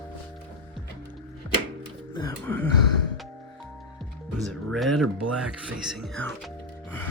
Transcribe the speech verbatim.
That one. Is it red or black facing out?